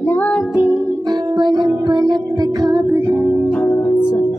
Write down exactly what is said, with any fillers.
लाती पलक पलक पे ख्वाब है।